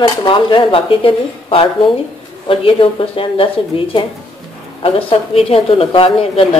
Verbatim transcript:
मैं तमाम जो है बाकी के भी काट लूँगी। और ये जो ऊपर से अंदर से बीज हैं, अगर सख्त बीज हैं तो निकाल लें, अगर